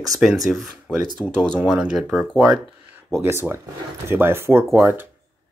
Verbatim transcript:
expensive. Well, it's two thousand one hundred per quart, but guess what? If you buy four quart,